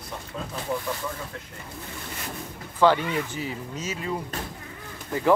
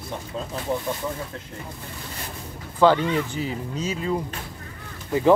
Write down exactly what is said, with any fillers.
Safrão, a bola safrão já fechei. Farinha de milho. Legal?